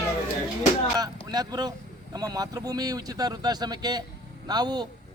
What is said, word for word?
ಪುಣ್ಯಾತ್ಮರು ನಮ್ಮ ಮಾತೃಭೂಮಿ ಉಚಿತ ವೃದ್ಧಾಶ್ರಮಕ್ಕೆ ನಾವು